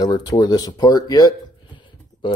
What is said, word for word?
Never tore this apart yet.